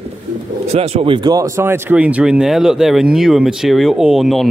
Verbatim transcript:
So that's what we've got. Side screens are in there. Look, they're a newer material or non